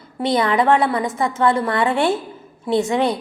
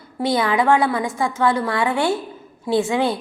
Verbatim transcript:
మీ ఆడవాళ్ళ మనస్తత్వాలు మారవే. నిజమే,